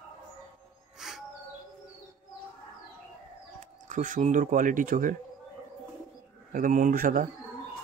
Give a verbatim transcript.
খুব সুন্দর কোয়ালিটি চোখের, একদম মুন্ডু সাদা।